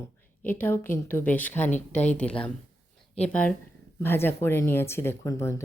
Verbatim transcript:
এটাও কিন্তু বেশ খানিকটাই দিলাম। এবার ভাজা করে নিয়েছি দেখুন বন্ধু।